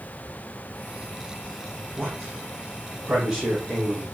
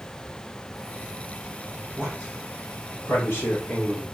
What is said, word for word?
What? cried the sheriff angrily.